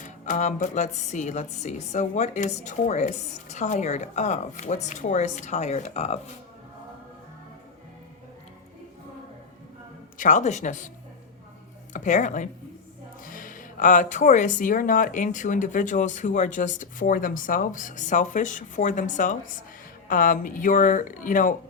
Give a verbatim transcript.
Um, but let's see, let's see. So what is Taurus tired of? What's Taurus tired of? Childishness, apparently. Uh, Taurus, you're not into individuals who are just for themselves, selfish for themselves. Um, you're, you know,